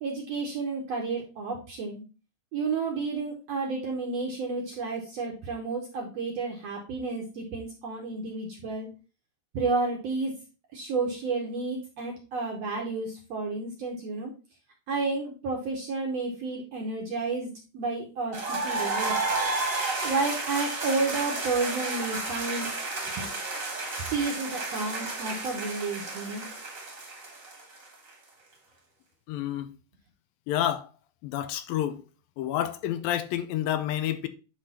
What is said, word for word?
education and career option. You know, dealing a determination which lifestyle promotes a greater happiness depends on individual priorities, social needs, and uh, values. For instance, you know, a young professional may feel energized by a city life, while an older person may find peace in the calm of a village. You know, Mm, yeah, that's true. What's interesting in the many people